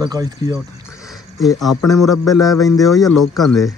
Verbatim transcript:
काश्त किया होता है। ये अपने मुरब्बे लै वैंदे हो या लोकां दे?